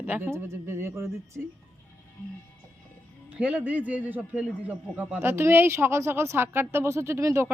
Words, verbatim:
দেখো বেরিয়ে করে দিচ্ছি, ফেলে দিয়েছি, এই যে সব ফেলেছি সব পোকা পাতা। তুমি এই সকাল সকাল শাক কাটতে বসেছো, তুমি দোকান